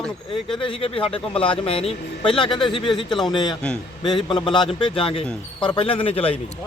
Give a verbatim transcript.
ਇਹ ਕਹਿੰਦੇ ਸੀਗੇ ਵੀ ਸਾਡੇ ਕੋਲ ਮੁਲਾਜ਼ਮ ਹੈ ਨਹੀਂ, ਪਹਿਲਾਂ ਕਹਿੰਦੇ ਸੀ ਵੀ ਅਸੀਂ ਚਲਾਉਨੇ ਆ ਵੀ ਅਸੀਂ ਮੁਲਾਜ਼ਮ ਭੇਜਾਂਗੇ, ਪਰ ਪਹਿਲਾਂ ਦਿਨ ਚਲਾਈ ਨਹੀਂ।